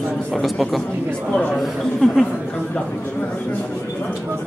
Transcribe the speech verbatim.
Spoko, spoko.